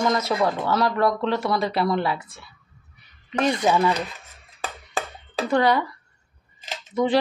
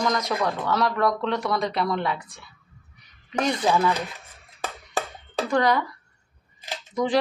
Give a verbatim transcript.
কেমন আছো বলো, আমার ব্লগগুলো তোমাদের কেমন লাগছে প্লিজ জানাবে। বন্ধুরা দুজন